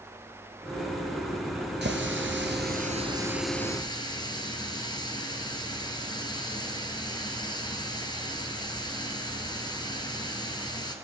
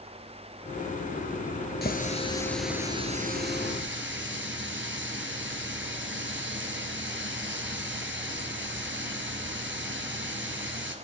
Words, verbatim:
(no speech)